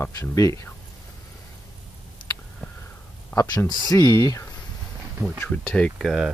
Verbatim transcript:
Option B. Option C, which would take uh,